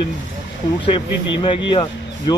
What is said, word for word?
food safety team ਹੈਗੀ ਆ ਜੋ